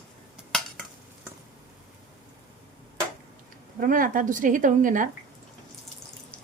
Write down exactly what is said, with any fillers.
त्याप्रमाणे आता दुसरेही तळून घेणार.